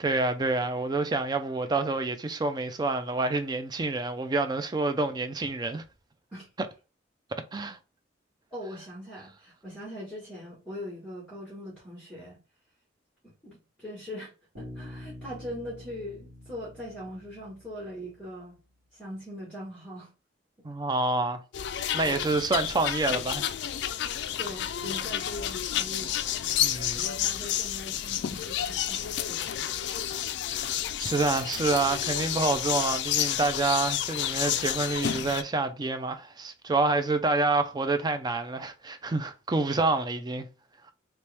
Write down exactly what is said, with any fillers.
对呀，对呀，我都想要不我到时候也去说媒算了，我还是年轻人，我比较能说得动年轻人。哦，我想起来，我想起来之前我有一个高中的同学，真是他真的去做在小红书上做了一个相亲的账号。啊，那也是算创业了吧？对，也在做创业。是啊，是啊，肯定不好做嘛，毕竟大家这里面的结婚率一直在下跌嘛，主要还是大家活得太难了，顾不上了已经。